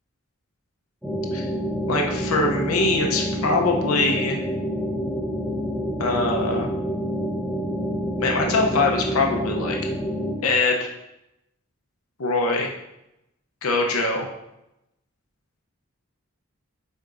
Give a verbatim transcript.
Like, for me, it's probably uh man, my top five is probably like Ed, Roy, Gojo,